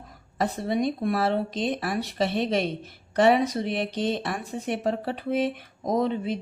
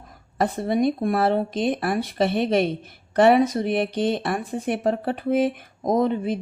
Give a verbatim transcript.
अश्विनी कुमारों के अंश कहे गए। कर्ण सूर्य के अंश से प्रकट हुए और